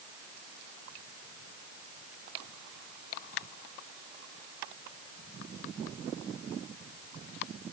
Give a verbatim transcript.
(no speech)